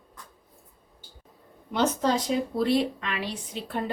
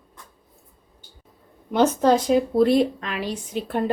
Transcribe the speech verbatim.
मस्त असे पुरी आणि श्रीखंड